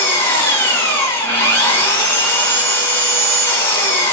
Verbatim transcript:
(no speech)